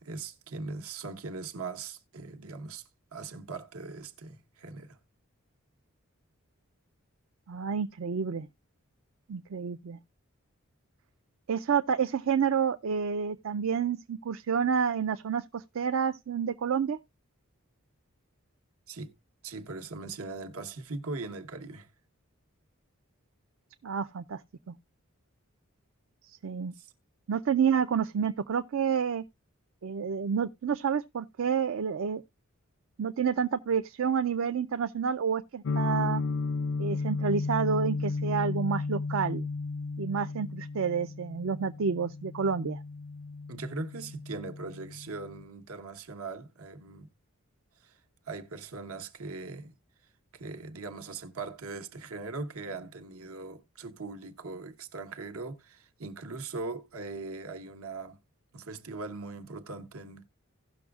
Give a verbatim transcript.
es quienes, son quienes más, eh, digamos, hacen parte de este género. Ah, increíble, increíble. Eso, ta- ese género eh, también se incursiona en las zonas costeras de Colombia. Sí, sí, por eso mencioné en el Pacífico y en el Caribe. Ah, fantástico. Sí. No tenía conocimiento. Creo que eh, no, ¿tú no sabes por qué el- eh, no tiene tanta proyección a nivel internacional o es que está eh, centralizado en que sea algo más local y más entre ustedes, eh, los nativos de Colombia? Yo creo que sí tiene proyección internacional. Em, hay personas que, que, digamos, hacen parte de este género, que han tenido su público extranjero. Incluso eh, hay una, un festival muy importante